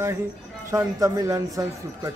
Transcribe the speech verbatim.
शांत मिलन संस्कृत